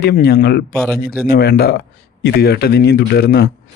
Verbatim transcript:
ഞങ്ങൾ പറഞ്ഞില്ലെന്ന് വേണ്ട. ഇത് കേട്ടതിനി തുടർന്ന്